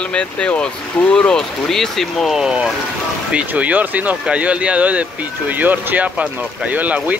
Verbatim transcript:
Realmente oscuro, oscurísimo. Pichuyor, sí nos cayó el día de hoy, de Pichuyor, Chiapas, nos cayó el agüita.